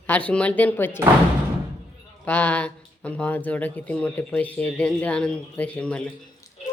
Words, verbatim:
हर्षू मला दे ना पैसे पा भावाजवळ किती मोठे पैसे देन दे आनंद पैसे मला